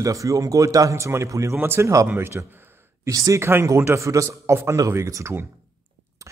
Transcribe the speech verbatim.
dafür, um Gold dahin zu manipulieren, wo man es hinhaben möchte. Ich sehe keinen Grund dafür, das auf andere Wege zu tun.